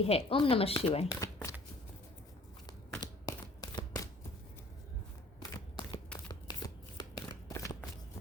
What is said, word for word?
है। ओम नमः शिवाय।